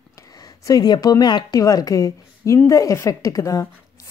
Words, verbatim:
So இது எப்போவுமே ஆக்டிவாக இருக்குது. இந்த எஃபெக்ட்டுக்கு தான்